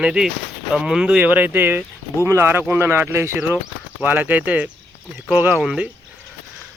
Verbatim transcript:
అనేది ముందు ఎవరైతే భూములు ఆరకుండా నాట్లేసిర్రో వాళ్ళకైతే ఎక్కువగా ఉంది.